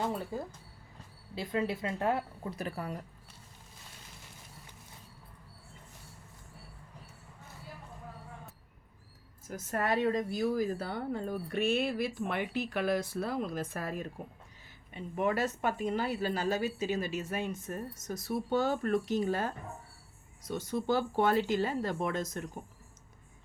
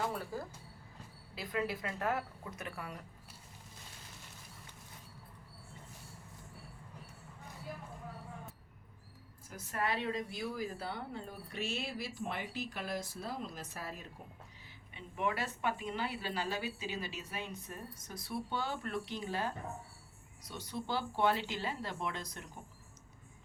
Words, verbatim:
உங்களுக்கு டிஃப்ரெண்ட் டிஃப்ரெண்ட்டாக கொடுத்துருக்காங்க. ஸோ சாரியோட வியூ இதுதான். நல்ல ஒரு க்ரே வித் மல்டி கலர்ஸில் உங்களுக்கு இந்த சாரீ இருக்கும். அண்ட் பார்டர்ஸ் பார்த்தீங்கன்னா இதில் நல்லாவே தெரியும் இந்த designs. So superb லுக்கிங்கில், so superb குவாலிட்டியில் இந்த பார்டர்ஸ் இருக்கும்.